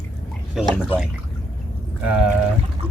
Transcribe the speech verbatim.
fill in the blank. Uh,